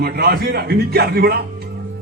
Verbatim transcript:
മദ്രാസിൽ എനിക്ക് അറിഞ്ഞുകൂടാ.